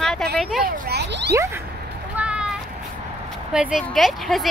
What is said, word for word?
Out over there? Ready? Yeah. What? Was it good? Was it